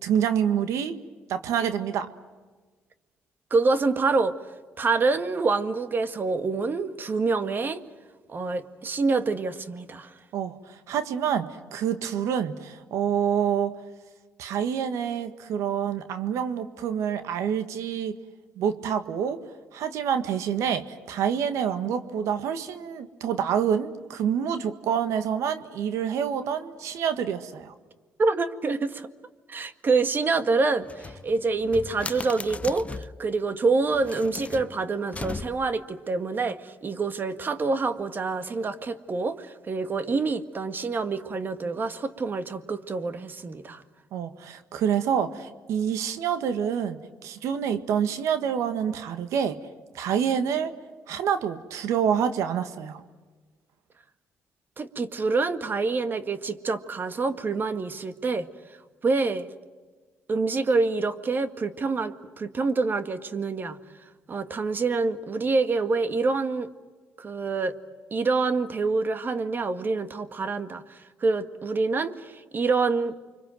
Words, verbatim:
등장인물이 나타나게 됩니다. 그것은 바로 다른 왕국에서 온 두 명의 어, 시녀들이었습니다. 어, 하지만 그 둘은 어, 다이앤의 그런 악명 높음을 알지 못하고, 하지만 대신에 다이앤의 왕국보다 훨씬 더 나은 근무 조건에서만 일을 해오던 시녀들이었어요. 그래서 그 시녀들은 이제 이미 자주적이고 그리고 좋은 음식을 받으면서 생활했기 때문에 이곳을 타도하고자 생각했고, 그리고 이미 있던 시녀 및 관료들과 소통을 적극적으로 했습니다. 어, 그래서 이 시녀들은 기존에 있던 시녀들과는 다르게 다이앤을 하나도 두려워하지 않았어요. 특히 둘은 다이앤에게 직접 가서 불만이 있을 때 왜 음식을 이렇게 불평하, 불평등하게 주느냐, 어, 당신은 우리에게 왜 이런 그 이런 대우를 하느냐, 우리는 더 바란다. 그리고 우리는 이런